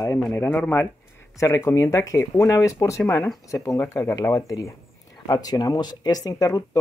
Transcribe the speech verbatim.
de manera normal, se recomienda que una vez por semana se ponga a cargar la batería. Accionamos este interruptor